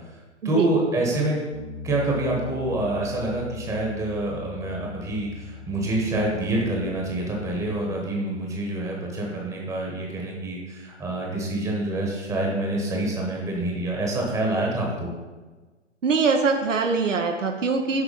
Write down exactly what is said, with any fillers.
जी। तो ऐसे में क्या कभी आपको अ, ऐसा लगा कि शायद अ, मैं अभी मुझे शायद बीएड कर लेना चाहिए था पहले और अभी मुझे जो है बच्चा करने का ये कह लें कि अ, डिसीज़न जो है शायद मैंने सही समय पे नहीं लिया, ऐसा ख़्याल आया था आपको? नहीं, ऐसा ख़्याल नहीं आया था क्योंकि